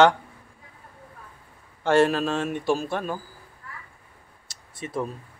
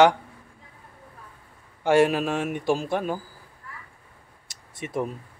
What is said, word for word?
Ayaw na na ni Tom ka, no? Si Tom.